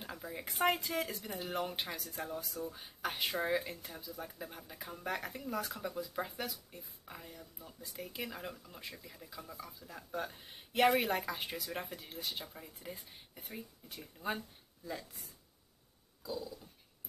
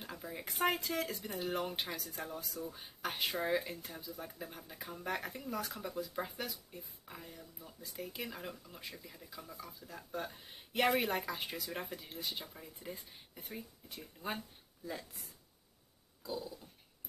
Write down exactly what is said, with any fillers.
I'm very excited. It's been a long time since I last saw Astro in terms of like them having a comeback. I think the last comeback was Breathless, if I am not mistaken. I don't, I'm not sure if they had a comeback after that, but yeah, I really like Astro. So without further ado, let's just jump right into this. In three, in two, in one, let's go.